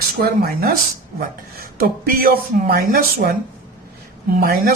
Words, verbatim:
Square minus one. तो P of minus one minus